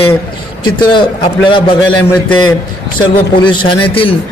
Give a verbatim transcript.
चित्र आपल्याला बघायला मिळते. सर्व पोलीस ठाण्यातील